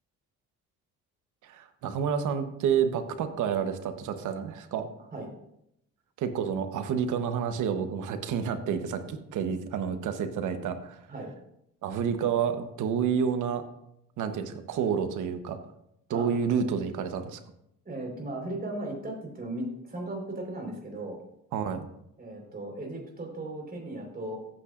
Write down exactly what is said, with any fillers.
中村さんってバックパッカーやられてたっておっしゃってたじゃないですか。はい。結構そのアフリカの話が僕まだ気になっていて、さっき一回あの聞かせていただいた。はい。アフリカはどういうような、なんていうんですか、航路というか、どういうあ、ルートで行かれたんですか？えっと、まあ、アフリカはまあ行ったって言ってもみさんカ国だけなんですけど、はえっと、エジプトとケニアと